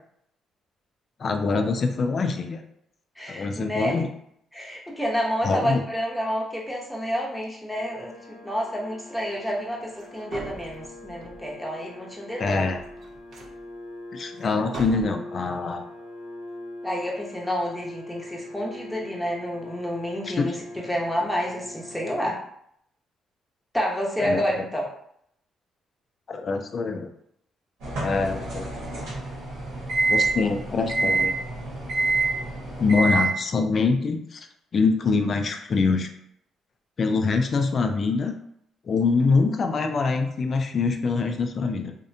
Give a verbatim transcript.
Agora você foi uma gíria. Agora você Né? falou. Porque na mão eu estava Realmente. olhando pra mão aqui pensando realmente, né, tipo, nossa, é muito estranho. Eu já vi uma pessoa que tem um dedo a menos, né, no pé. Ela ele não tinha um dedão. É, ela não tinha dedão. Ah, Aí eu pensei, não, o dedinho tem que ser escondido ali, né, no, no mendinho, se tiver um a mais, assim, sei lá. Tá, você agora, é, então. agora sou eu. É, você prefere morar somente em climas frios pelo resto da sua vida ou nunca mais morar em climas frios pelo resto da sua vida?